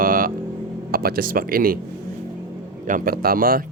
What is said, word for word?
Apache Spark ini. Yang pertama